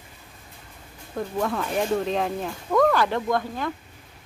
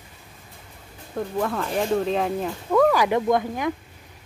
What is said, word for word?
Berbuah nggak ya duriannya? Oh, ada buahnya.